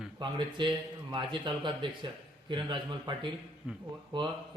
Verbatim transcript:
काँग्रेसचे माजी तालुकाध्यक्ष किरण राजमल पाटील व